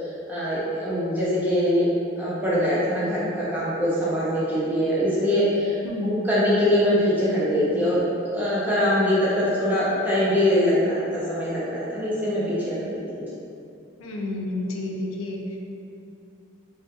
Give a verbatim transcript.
अ, अम, जैसे कि अ, पड़ गया था ना घर का काम को सँवारने के लिए, इसलिए वो करने के लिए मैं पीछे हट गई थी और अ, काम भी कर-कर थोड़ा टाइम भी लग रहा था, समय लग रहा था ना, इससे मैं पीछे हट गई थी। जी। हुँ, जी, देखिए